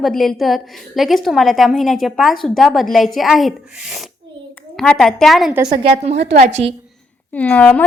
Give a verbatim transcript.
बदलेल तर लगेच तुम्हाला त्या महिन्याचे पानसुद्धा बदलायचे आहेत. आता त्यानंतर सगळ्यात महत्त्वाची